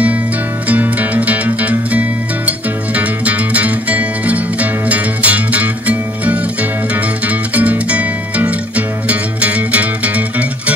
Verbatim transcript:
(no speech)